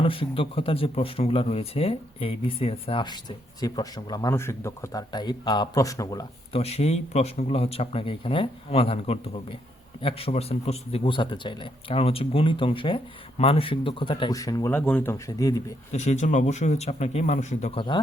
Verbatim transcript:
মানসিক দক্ষতার যে প্রশ্নগুলো রয়েছে এই বিসিএস এ আসছে, যে প্রশ্নগুলো মানসিক দক্ষতার টাইপ প্রশ্নগুলা, তো সেই প্রশ্নগুলো হচ্ছে আপনাকে এখানে সমাধান করতে হবে একশো পার্সেন্ট প্রস্তুতি গোছাতে চাইলে। কারণ হচ্ছে গণিত অংশে মানসিক দক্ষতা টাইপ কোশ্চেনগুলো গণিত অংশে দিয়ে দিবে, তো সেই জন্য অবশ্যই হচ্ছে আপনাকে মানসিক দক্ষতা